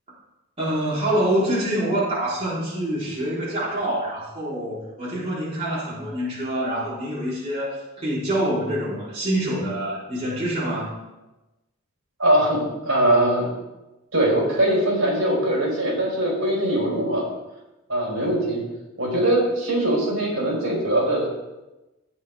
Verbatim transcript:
呃，Hello，最近我打算去学一个驾照，然后我听说您开了很多年车，然后您有一些可以教我们这种新手的一些知识吗？呃呃，对，我可以分享一些我个人的经验，但是不一定有用啊。啊，没问题。我觉得新手司机可能最主要的